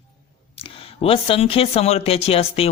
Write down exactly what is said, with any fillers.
व संख्येसमोर त्याची असते